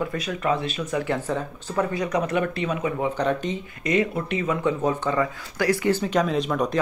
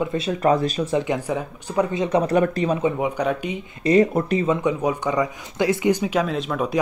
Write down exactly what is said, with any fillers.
Superficial transitional cell cancer है। Superficial का मतलब है टी वन को इन्वॉल्व कर रहा है, टी ए और टी वन को इन्वॉल्व कर रहा है। तो इस केस में क्या मैनेजमेंट होती है?